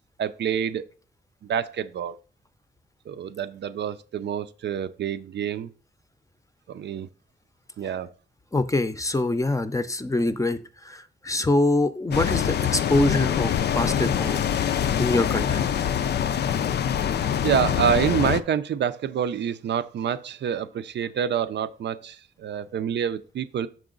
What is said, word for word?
I played basketball. So that that was the most uh, played game for me. Yeah. Okay, so yeah, that's really great. So, what is the exposure of basketball in your country? Yeah, uh, in my country, basketball is not much uh, appreciated or not much uh, familiar with people.